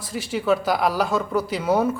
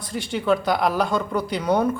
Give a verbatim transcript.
সৃষ্টিকর্তা আল্লাহর প্রতি মন